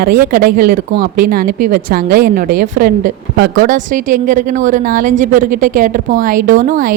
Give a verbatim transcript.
நிறைய கடைகள் இருக்கும் அப்படின்னு அனுப்பி வச்சாங்க என்னுடைய ஃப்ரெண்டு. பக்கோடா ஸ்ட்ரீட் எங்கே இருக்குன்னு ஒரு நாலஞ்சு பேர்கிட்ட கேட்டிருப்போம். I don't know I